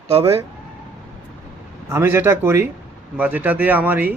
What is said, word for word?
তবে আমি যেটা করি বা যেটা দিয়ে আমারই